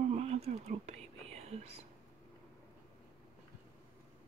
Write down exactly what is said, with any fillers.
where my other little baby is.